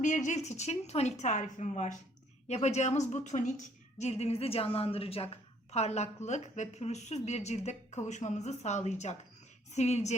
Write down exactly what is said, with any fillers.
Bir cilt için tonik tarifim var. Yapacağımız bu tonik cildimizi canlandıracak, parlaklık ve pürüzsüz bir cilde kavuşmamızı sağlayacak. Sivilce